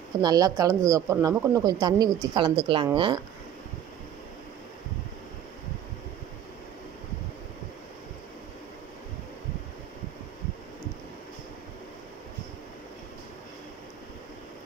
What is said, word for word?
இப்போ நல்லா கலந்ததுக்கப்புறம் நம்ம இன்னும் கொஞ்சம் தண்ணி ஊற்றி கலந்துக்கலாங்க.